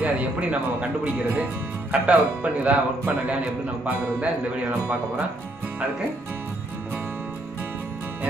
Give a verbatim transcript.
அதை எப்படி நம்ம கண்டுபிடிக்கிறது, கரெக்டாக ஒர்க் பண்ணுதா ஒர்க் பண்ணலையான்னு எப்படி நம்ம பார்க்குறது இந்த வீடியோ நம்ம பார்க்க போகிறோம். அதுக்கு